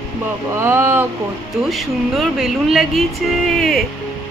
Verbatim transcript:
বাবা কত সুন্দর বেলুন লাগিয়েছে।